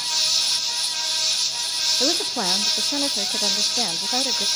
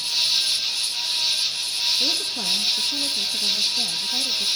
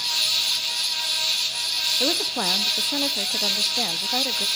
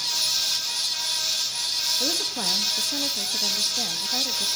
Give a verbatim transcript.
It was a plan that the senator could understand without a good